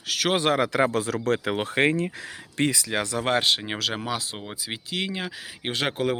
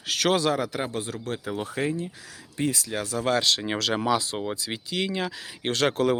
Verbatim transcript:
Що зараз треба зробити лохині після завершення вже масового цвітіння, і вже коли